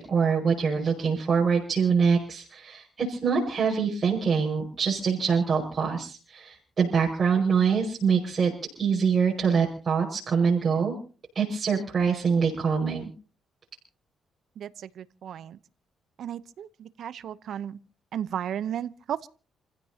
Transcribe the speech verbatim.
or what you're looking forward to next. It's not heavy thinking, just a gentle pause. The background noise makes it easier to let thoughts come and go. It's surprisingly calming. That's a good point. And I think the casual con environment helps